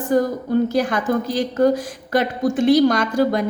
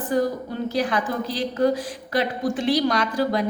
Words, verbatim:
उनके हाथों की एक कठपुतली मात्र बनी